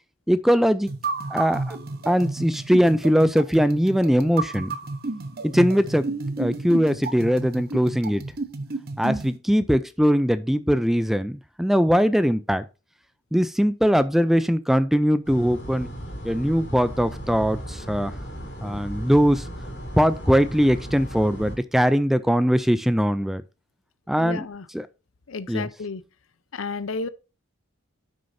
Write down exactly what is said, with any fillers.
Ecology uh, and history and philosophy and even emotion. It invites a, a curiosity rather than closing it. As we keep exploring the deeper reason and the wider impact, this simple observation continue to open a new path of thoughts, uh, and those paths quietly extend forward, carrying the conversation onward. And Yeah, yes, exactly. And I